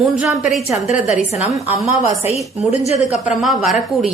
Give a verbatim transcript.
மூன்றாம் பிறை சந்திர தரிசனம் அமாவாசை முடிஞ்சதுக்கு அப்புறமா வரக்கூடிய